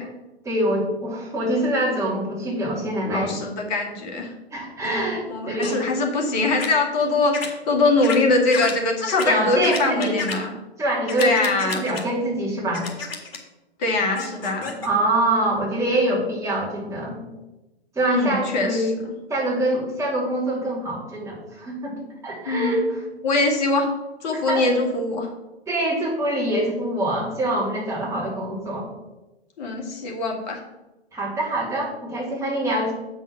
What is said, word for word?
对，我我我就是那种不去表现的那一种。老实的感觉。哦，还是对，还是不行，还是要多多多多努力的。这个这个，至少在表合理范现自己围内嘛。是吧？你说对的是去呀，表现自己是吧？对呀，是的。哦，我觉得也有必要，真的，就让嗯，下确实。次下个跟下个工作更好，真的。嗯，我也希望，祝福你，也祝福我。对，祝福你，也祝福我，希望我们能找到好的工作。嗯，希望吧。好的，好的，很开心和你聊